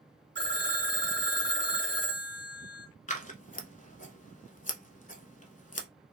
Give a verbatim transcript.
(no speech)